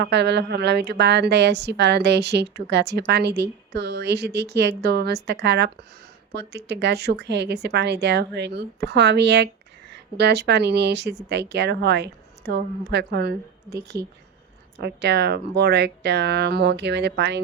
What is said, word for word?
সকালবেলা ভাবলাম একটু বারান্দায় আসি, বারান্দায় এসে একটু গাছে পানি দিই। তো এসে দেখি একদম অবস্থা খারাপ, প্রত্যেকটা গাছ শুকিয়ে গেছে, পানি দেওয়া হয়নি। তো আমি এক গ্লাস পানি নিয়ে এসেছি, তাই কি আর হয়। তো এখন দেখি একটা বড় একটা মগে মধ্যে পানি